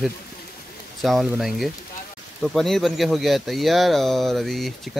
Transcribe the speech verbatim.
फिर चावल बनाएंगे। तो पनीर बनके हो गया है तैयार और अभी चिकन